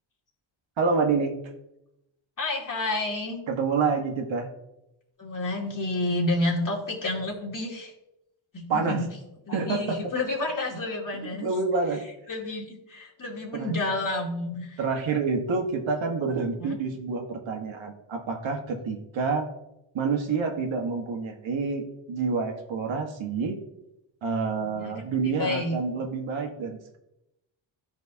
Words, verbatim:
Halo Mbak Dini, Hai, hai. ketemu lagi kita. Ketemu lagi dengan topik yang lebih Panas, lebih lebih panas, lebih panas, lebih panas. lebih lebih Ter- mendalam. Terakhir itu kita kan berhenti Hmm? di sebuah pertanyaan. Apakah ketika manusia tidak mempunyai jiwa eksplorasi, Ini eh, akan lebih dunia baik. akan lebih baik dari sekarang?